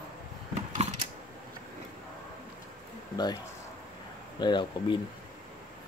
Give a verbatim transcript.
Đây, đây là quả pin.